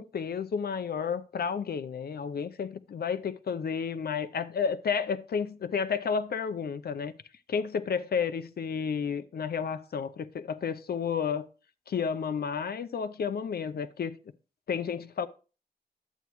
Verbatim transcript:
peso maior pra alguém, né, alguém sempre vai ter que fazer mai a até tem tem até aquela pergunta, né, quem que você prefere ser na relação, a prefe a pessoa que ama mais ou a que ama menos, né, porque tem gente que fala